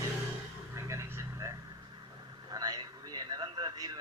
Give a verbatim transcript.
Mechanics இல்லை. ஆனால் இதுக்குரிய நிரந்தர தீர்வு